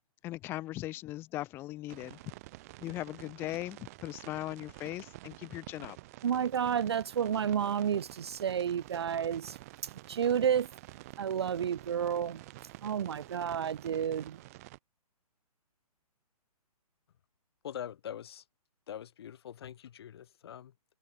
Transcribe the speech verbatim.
and a conversation is definitely needed. You have a good day, put a smile on your face, and keep your chin up. Oh my God, that's what my mom used to say, you guys. Judith, I love you, girl. Oh my God, dude. Well, that that was that was beautiful. Thank you, Judith. Um,